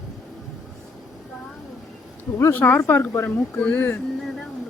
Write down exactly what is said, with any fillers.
இவ்வளோ ஷார்ப்பாக இருக்கு பாரு மூக்கு. சின்னதாக